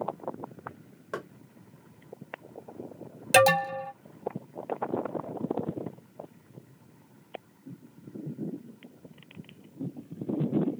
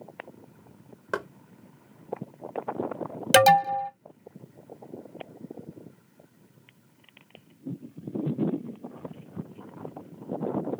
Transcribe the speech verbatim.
(no speech)